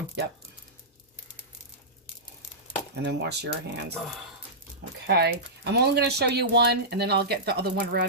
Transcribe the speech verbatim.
Yep. And then wash your hands. Okay. I'm only going to show you one, and then I'll get the other one ready.